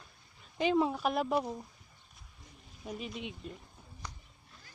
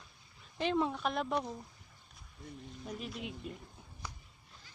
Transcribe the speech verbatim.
Ay, mga kalabaw. Naliligid.